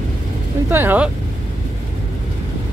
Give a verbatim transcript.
What do you think, Huck?